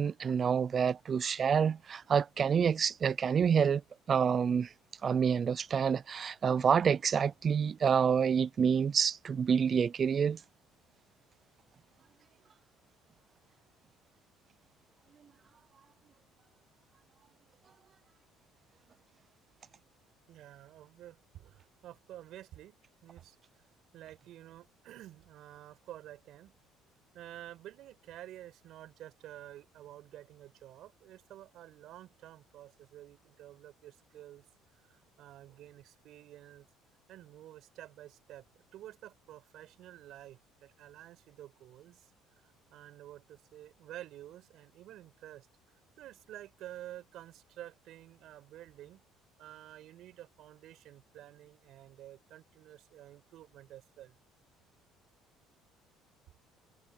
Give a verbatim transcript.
know where to share. Uh, can you ex- uh, can you help um, uh, me understand uh, what exactly uh, it means to build a career? Yeah, obvi- of course, obviously, it's like you know, uh, of course I can. Uh, building a career is not just uh, about getting a job. It's a, a long-term process where you can develop your skills, uh, gain experience, and move step by step towards a professional life that aligns with your goals and what to say values and even interest. So it's like uh, constructing a building. Uh, you need a foundation, planning, and uh, continuous uh, improvement as well.